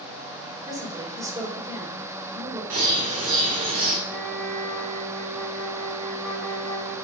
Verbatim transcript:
Presently he spoke again, and looked at me.